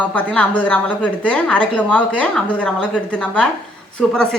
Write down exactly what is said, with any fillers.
பார்த்திங்கன்னா ஐம்பது கிராம் அளவுக்கு எடுத்து அரை கிலோ மாவுக்கு ஐம்பது கிராம் அளவுக்கு எடுத்து நம்ம சூப்பராக